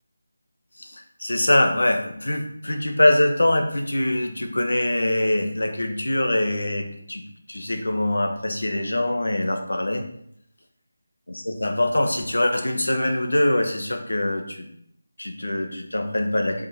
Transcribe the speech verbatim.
C'est ça, ouais. Plus, plus tu passes de temps et plus tu, tu connais la culture et tu, tu sais comment apprécier les gens et leur parler. C'est important. Si tu restes une semaine ou deux, ouais, c'est sûr que tu, tu te, tu t'imprègnes pas de la culture.